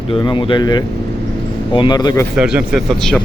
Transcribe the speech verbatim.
Dövme modelleri. Onları da göstereceğim size satış yap.